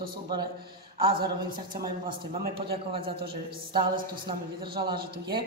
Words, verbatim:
Super a zároveň sa chcem aj vlastne mame poďakovať za to, že stále tu s nami vydržala, že tu je.